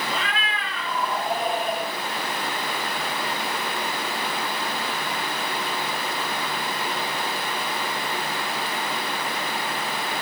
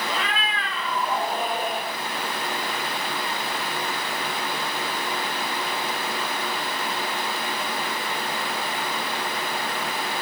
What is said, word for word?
(no speech)